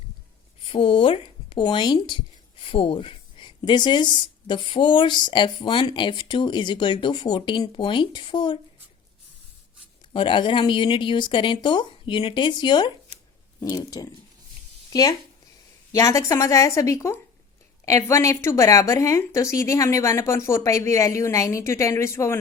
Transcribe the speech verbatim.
four point four. This is the force F one F two is equal to fourteen point four. और अगर हम unit use करें तो unit is your Newton. Clear? यहां तक समझ आया सभी को? एफ वन एफ टू बराबर हैं तो सीधे हमने one upon four pi value nine into ten raised to power